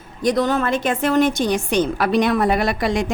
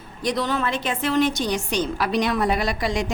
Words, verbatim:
ये दोनों हमारे कैसे होने चाहिए, सेम। अब इन्हें हम अलग अलग कर लेते हैं।